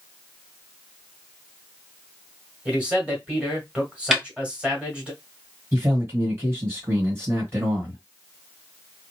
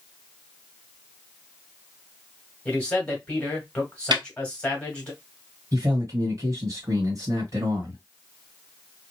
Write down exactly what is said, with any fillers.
It is said that Peter took such a savage... He found the communication screen and snapped it on.